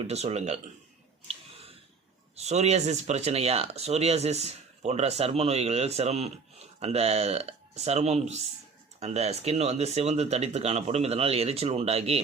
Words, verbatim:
விட்டு சொல்லுங்கள். சோரியாசிஸ் பிரச்சனையா? சோரியாசிஸ் போன்ற சர்ம நோய்களில் சிரம் அந்த சருமம் அந்த ஸ்கின் வந்து சிவந்து தடித்து காணப்படும். இதனால் எரிச்சல் உண்டாகி